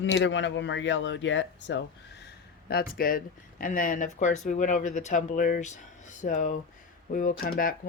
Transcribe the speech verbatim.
neither one of them are yellowed yet, so that's good. And then of course we went over the tumblers, so we will come back